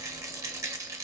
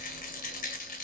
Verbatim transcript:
(no speech)